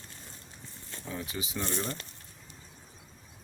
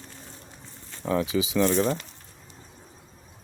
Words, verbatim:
చూస్తున్నారు కదా.